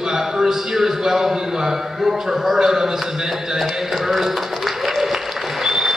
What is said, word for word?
Uh, Urs here as well, who uh, worked her heart out on this event. Uh, hand to Urs.